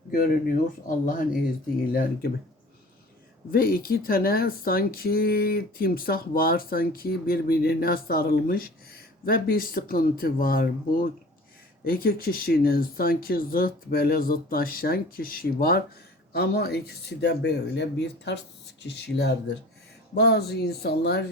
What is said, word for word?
görünüyor Allah'ın izniyle gibi. Ve iki tane sanki timsah var, sanki birbirine sarılmış ve bir sıkıntı var. Bu iki kişinin sanki zıt, böyle zıtlaşan kişi var ama ikisi de böyle bir ters kişilerdir. Bazı insanlar